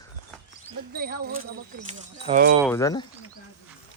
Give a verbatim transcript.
બધા હાવ હોતા બકરી ગયો. ઓ જો ને